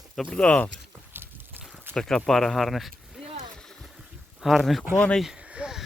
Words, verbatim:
Добре. Така пара гарних, гарних коней.